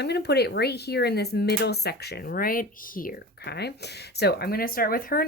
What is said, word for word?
I'm going to put it right here in this middle section, right here, okay? So I'm going to start with her